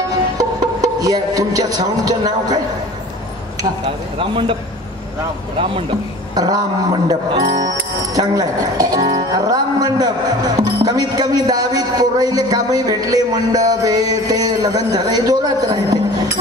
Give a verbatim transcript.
या तुमच्या साऊंडचं नाव काय? राम मंडप. राम राम मंडप. राम मंडप चांगला आहे. राम मंडप कमीत कमी दहावीत पोराईले कामही भेटले. मंडप हे ते लग्न झालं हे जोरात राहते.